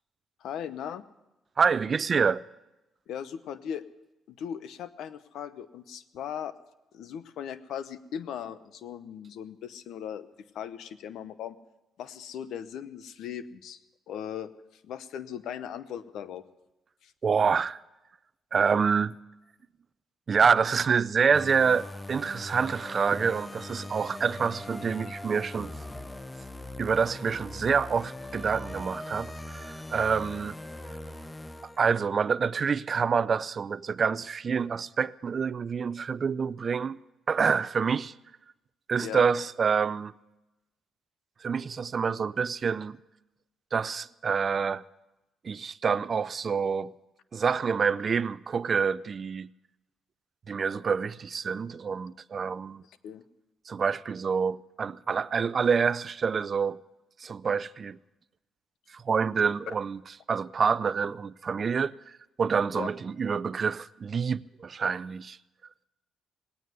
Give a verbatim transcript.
Hi, na? Hi, wie geht's dir? Ja, super dir. Du, ich habe eine Frage und zwar sucht man ja quasi immer so ein, so ein bisschen oder die Frage steht ja immer im Raum, was ist so der Sinn des Lebens? Äh, was denn so deine Antwort darauf? Boah, ähm, ja, das ist eine sehr, sehr interessante Frage und das ist auch etwas, für dem ich mir schon, über das ich mir schon sehr oft Gedanken gemacht habe. Ähm, also, man, natürlich kann man das so mit so ganz vielen Aspekten irgendwie in Verbindung bringen. Für mich ist Ja, das, ähm, für mich ist das immer so ein bisschen, dass äh, ich dann auf so Sachen in meinem Leben gucke, die, die mir super wichtig sind und ähm, okay. zum Beispiel so an aller, allererster Stelle so zum Beispiel Freundin und also Partnerin und Familie und dann so Ja, mit dem Überbegriff Liebe wahrscheinlich.